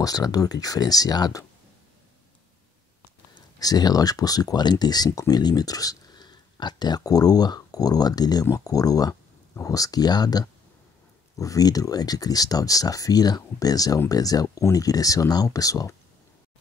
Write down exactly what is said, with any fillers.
mostrador que é diferenciado. Esse relógio possui quarenta e cinco milímetros até a coroa. A coroa dele é uma coroa rosqueada. O vidro é de cristal de safira. O bezel é um bezel unidirecional, pessoal.